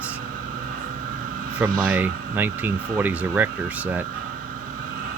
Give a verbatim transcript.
from my nineteen forties Erector set.